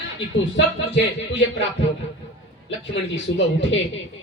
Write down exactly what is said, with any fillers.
कि तू सब तुझे तुझे प्राप्त होगा। लक्ष्मण जी सुबह उठे